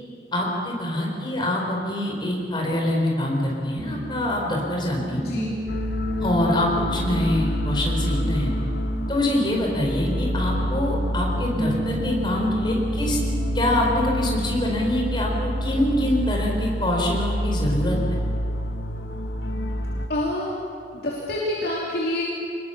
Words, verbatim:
आपने कहा कि आप अभी एक कार्यालय में काम करती हैं, आपका आप दफ़्तर जाती हैं और आप कुछ नए कौशल सीख रहे हैं। तो मुझे ये बताइए कि आपको आपके दफ़्तर के काम के लिए किस क्या आपने कभी सूची बनाई है कि आपको किन-किन तरह के कौशलों की ज़रूरत है? अ, दफ्तर के काम के लिए